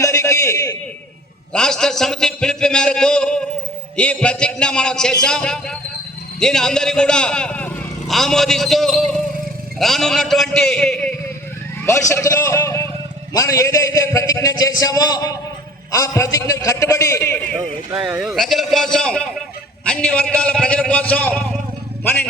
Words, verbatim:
రాష్ట్ర సమితి పిలుపు మేరకు ఈ ప్రతిజ్ఞ మనం చేశాం. దీని అందరి కూడా ఆమోదిస్తూ రానున్నటువంటి భవిష్యత్తులో మనం ఏదైతే ప్రతిజ్ఞ చేశామో ఆ ప్రతిజ్ఞ కట్టుబడి ప్రజల కోసం, అన్ని వర్గాల ప్రజల కోసం మన